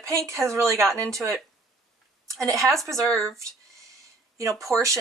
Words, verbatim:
Pink has really gotten into it, and it has preserved, you know, portions